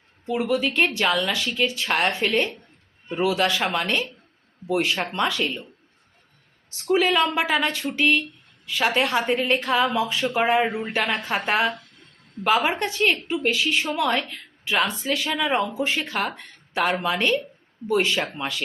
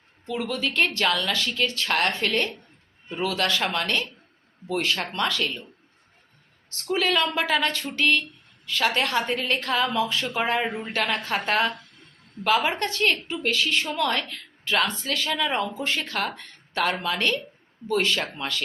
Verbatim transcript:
পূর্ব দিকের জালনা শিকের ছায়া ফেলে রোদ আসা মানে বৈশাখ মাস এলো। স্কুলে লম্বা টানা ছুটি, সাথে হাতের লেখা মক্স করার রুল টানা খাতা, বাবার কাছে একটু বেশি সময় ট্রান্সলেশন আর অঙ্ক শেখা, তার মানে বৈশাখ মাসে